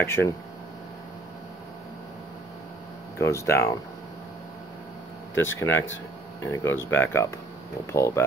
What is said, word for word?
action goes down, disconnect, and it goes back up. We'll pull it back.